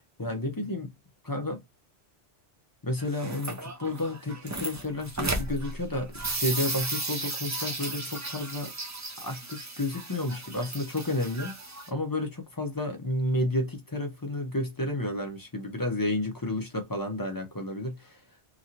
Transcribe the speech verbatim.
Yani ne bileyim kanka, mesela hani futbolda teknik direktörler sürekli gözüküyor da şeyde, basketbolda koçlar böyle çok fazla aktif gözükmüyormuş gibi. Aslında çok önemli ama böyle çok fazla medyatik tarafını gösteremiyorlarmış gibi. Biraz yayıncı kuruluşla falan da alakalı olabilir.